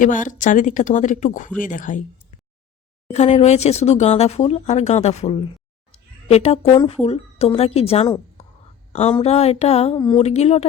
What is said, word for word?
এবার চারিদিকটা তোমাদের একটু ঘুরে দেখাই। এখানে রয়েছে শুধু গাঁদা ফুল আর গাঁদা ফুল। এটা কোন ফুল তোমরা কি জানো? আমরা এটা মুরগি লটা